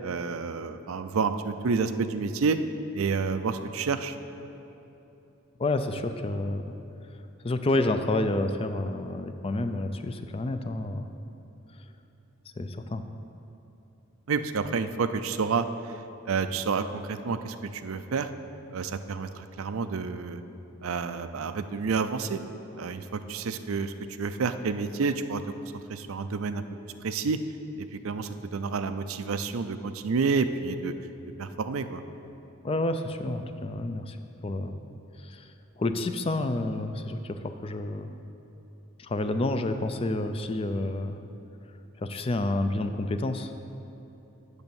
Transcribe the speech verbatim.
heu, enfin, voir un petit peu tous les aspects du métier et heu, voir ce que tu cherches. Ouais, c'est sûr que c'est sûr que oui, j'ai un travail à faire, heu, avec moi-même là-dessus, c'est clair et net, hein, c'est certain. Oui, parce qu'après une fois que tu sauras, heu, tu sauras concrètement qu'est-ce que tu veux faire, heu, ça te permettra clairement de, heu, bah, en fait, de mieux avancer. Heu, une fois que tu sais ce que ce que tu veux faire, quel métier, tu pourras te concentrer sur un domaine un peu plus précis et puis clairement ça te donnera la motivation de continuer et puis de de performer, quoi. Ouais, ouais, c'est sûr, en tout cas, ouais, merci pour le pour le tips, hein, heu, c'est sûr qu'il va falloir que je je travaille là-dedans. J'avais pensé, heu, aussi, heu, faire, tu sais, un bilan de compétences.